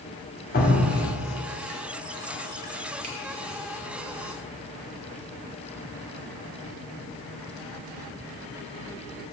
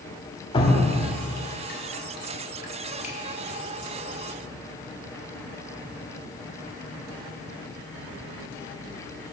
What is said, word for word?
(no speech)